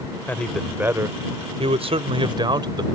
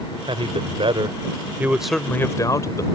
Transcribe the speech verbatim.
Had he been better, he would certainly have doubted the